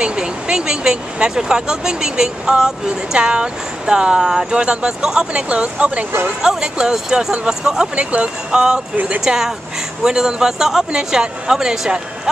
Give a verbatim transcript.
Bing, bing, bing, bing, bing. Metro car goes bing, bing, bing all through the town. The doors on the bus go open and close, open and close, open and close. Doors on the bus go open and close all through the town. Windows on the bus go open and shut, open and shut.